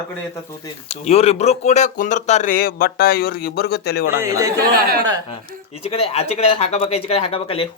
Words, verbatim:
ಇವ್ರಿಬ್ರು ಕೂಡ ಕುಂದಿರ್ತಾರ್ರಿ, ಬಟ್ ಇವ್ರಿಗೆ ಇಬ್ಬರಿಗೂ ತಲೆ ಓಡಂಗಿಲ್ಲ. ಈಚೆ ಕಡೆ ಆಚೆ ಕಡೆ ಹಾಕಬೇಕ, ಈಚೆ ಕಡೆ ಹಾಕಬೇಕಲ್ಲಿ.